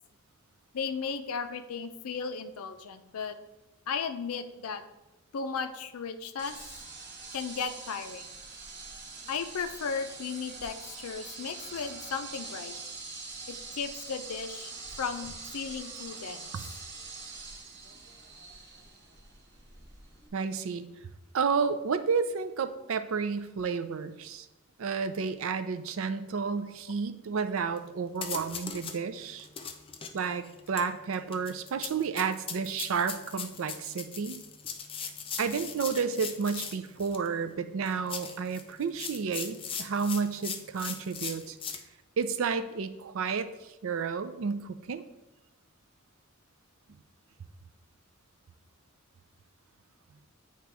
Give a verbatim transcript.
They make everything feel indulgent, but I admit that too much richness can get tiring. I prefer creamy textures mixed with something bright. It keeps the dish from feeling too dense. I see. Oh, what do you think of peppery flavors? Uh, they add a gentle heat without overwhelming the dish. Like black pepper, especially adds this sharp complexity. I didn't notice it much before, but now I appreciate how much it contributes. It's like a quiet hero in cooking.